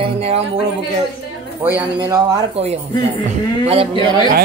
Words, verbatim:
Era un burro porque podían irme los barcos, viejo.